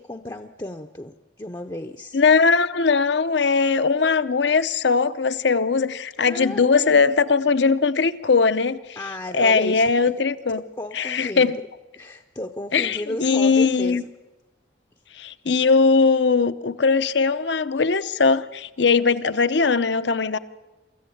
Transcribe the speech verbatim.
comprar um tanto de uma vez? Não, não, é uma agulha só que você usa. A de duas você deve estar confundindo com tricô, né? Ai, É, aí parece. é o Tô tricô. confundindo. Tô confundindo os hobbies mesmo. E, e o, o crochê é uma agulha só. E aí vai variando, né, o tamanho da